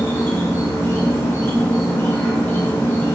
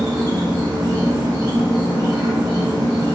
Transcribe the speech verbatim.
(no speech)